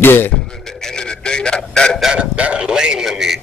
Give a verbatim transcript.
Yeah. At the end of the day, that, that, that, that's lame to me.